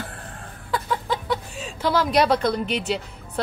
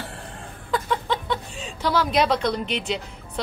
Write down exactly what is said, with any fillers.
Tamam gel bakalım gece.